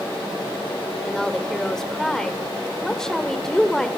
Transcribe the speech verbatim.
And all the heroes cried, "What shall we do, white